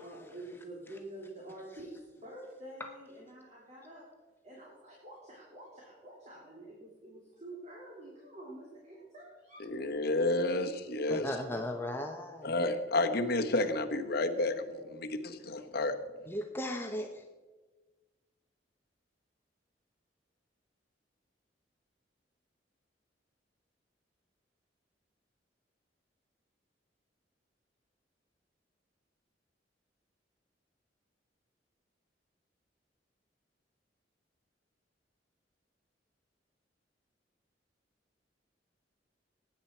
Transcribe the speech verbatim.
It was the artist's birthday, and I, I got up, and I was like, watch out, watch out, watch out. And it was, it was too early. Come on, Mister Antonio. Yes, yes. All right. All right, all right, give me a second. I'll be right back. Let me get this done. All right. You got it.